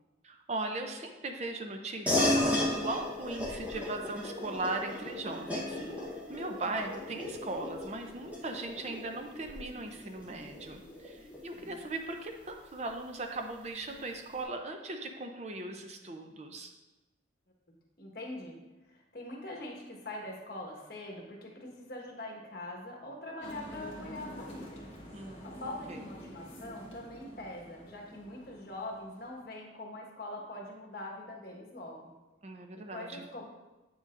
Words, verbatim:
Olha, eu sempre vejo notícias do alto índice de evasão escolar entre jovens. Meu bairro tem escolas, mas muita gente ainda não termina o ensino médio. E eu queria saber por que tantos alunos acabam deixando a escola antes de concluir os estudos. Entendi. Tem muita gente que sai da escola cedo porque precisa ajudar em casa ou trabalhar para apoiar a família. A Hum, falta ok. de motivação também pesa, já que muitos jovens não veem como a escola pode mudar a vida deles logo. É verdade. Coisas como